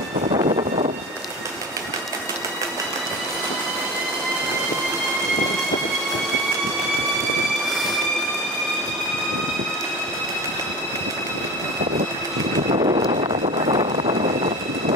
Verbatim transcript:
(no speech)